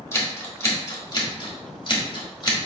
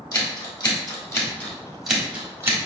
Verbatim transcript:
(no speech)